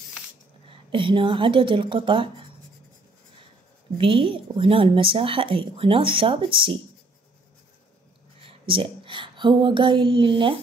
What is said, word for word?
هنا عدد القطع B وهنا المساحة A وهنا الثابت C. زين، هو قايل لنا